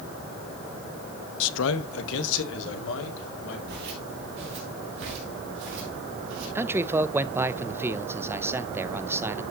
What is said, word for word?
Strive against it as I might, might not. Country folk went by from the fields as I sat there on the side of the